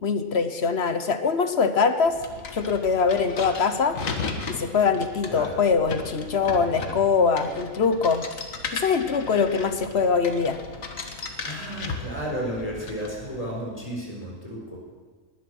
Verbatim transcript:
muy tradicional. O sea, un mazo de cartas yo creo que debe haber en toda casa y se juegan distintos juegos, el chinchón, la escoba, el truco. Quizás el truco es lo que más se juega hoy en día. Claro, en la universidad se jugaba muchísimo el truco.